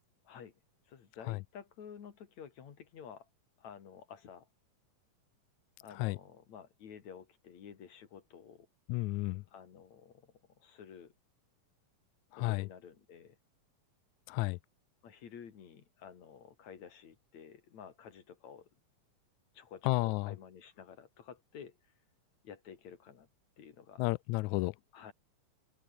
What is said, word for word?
はい。そうです。在はい。宅の時は基本的には、あの、朝、あはい。の、まあ、家で起きて、家で仕事を、うんうん。あの、することはい。になるんで、はい。まあ、昼に、あの、買い出し行って、まあ、家事とかをちょこちょこ合ああ、間にしながらとかってやっていけるかなっていうのが、なるなるほど。はい。